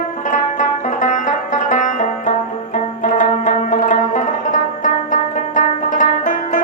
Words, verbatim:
(no speech)